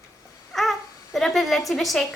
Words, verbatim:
A, robię dla ciebie shake.